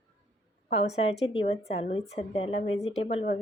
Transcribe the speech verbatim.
पावसाळ्याचे दिवस चालू आहेत सध्याला व्हेजिटेबल वगैरे